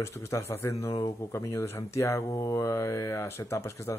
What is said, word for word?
isto que estás facendo co Camiño de Santiago, as etapas que estás